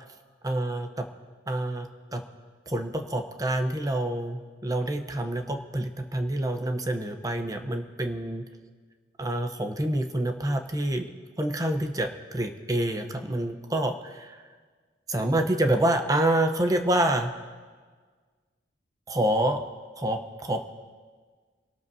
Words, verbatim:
อ่า กับ อ่า กับผลประกอบการที่เรา เราได้ทำ แล้วก็ผลิตภัณฑ์ที่เรานำเสนอไปเนี่ย มันเป็น อ่า ของที่มีคุณภาพที่ค่อนข้างที่จะเกรดเออะครับ มันก็ สามารถที่จะแบบว่า อ่า เขาเรียกว่า ขอ ขอ ขอ